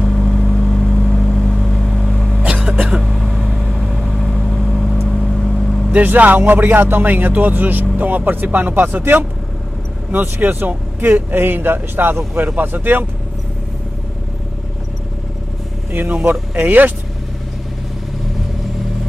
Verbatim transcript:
Desde já, um obrigado também a todos os que estão a participar no passatempo. Não se esqueçam que ainda está a decorrer o passatempo. E o número é este.